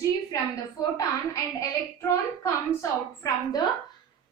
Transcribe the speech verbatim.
from the photon and electron comes out from the